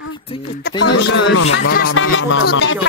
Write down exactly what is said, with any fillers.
Take it. The police.